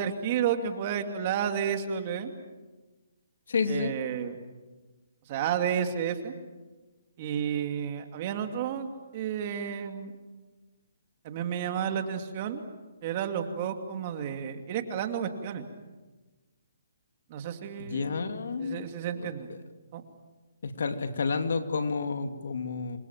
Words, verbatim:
Hero, que fue titulada D S W, sí, eh, sí. O sea, A D S F, y habían otros que también me llamaban la atención, que eran los juegos como de ir escalando cuestiones. No sé si, ya. si, si se entiende, ¿no? Escal, escalando como, como